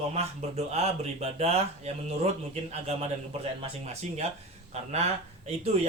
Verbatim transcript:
Istiqomah berdoa, beribadah ya menurut mungkin agama dan kepercayaan masing-masing ya, karena itu ya